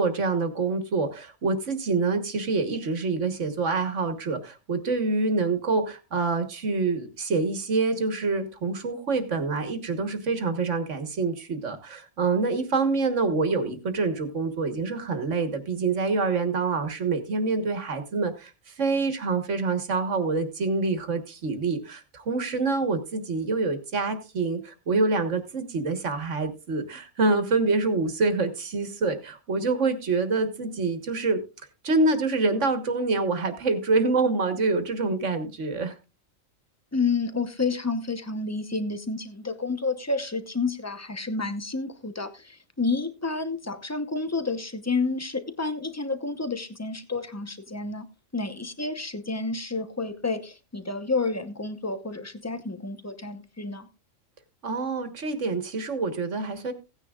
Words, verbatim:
做这样的工作。我自己呢，其实也一直是一个写作爱好者，我对于能够，呃，去写一些就是童书绘本啊，一直都是非常非常感兴趣的。嗯，那一方面呢，我有一个正职工作已经是很累的，毕竟在幼儿园当老师，每天面对孩子们非常非常消耗我的精力和体力。同时呢，我自己又有家庭，我有两个自己的小孩子，嗯，分别是五岁和七岁，我就会觉得自己就是真的就是人到中年，我还配追梦吗？就有这种感觉。嗯，我非常非常理解你的心情，你的工作确实听起来还是蛮辛苦的。你一般早上工作的时间是一般一天的工作的时间是多长时间呢？哪一些时间是会被你的幼儿园工作或者是家庭工作占据呢？哦，这一点其实我觉得还算